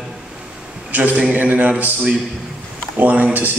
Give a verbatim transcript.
drifting in and out of sleep, wanting to see